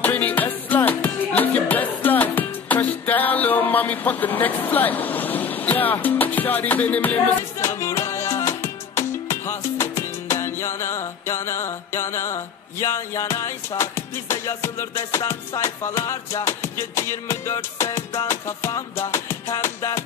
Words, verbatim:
Pretty S-Life, live your best life. Touchdown, little mommy, fuck the next flight. Yeah, shawty benim limit. Hasretinden yana, yana, yana, yan yanaysak bize yazılır destan sayfalarca. Yedi yirmi dört sevdan kafamda, hem dert